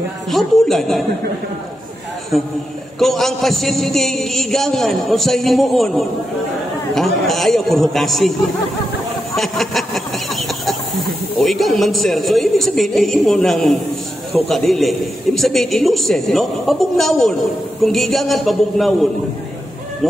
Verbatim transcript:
Habulan. Kung ang pasyente igangan o sa himuon, ha? Ayaw ko kasi. O igang man sir, so ibig sabihin ay imo ng hukadili. Ibig sabihin ilusin, no? Pabugnawon. Kung gigangan, pabugnawon.